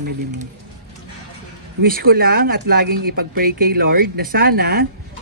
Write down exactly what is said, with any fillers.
Wish ko lang at laging ipag-pray kay Lord na sana